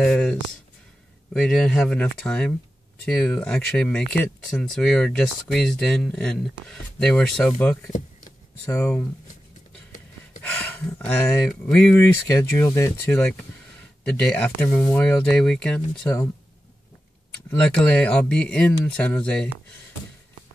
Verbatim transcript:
because we didn't have enough time to actually make it since we were just squeezed in and they were so booked. So I we rescheduled it to like the day after Memorial Day weekend. So luckily I'll be in San Jose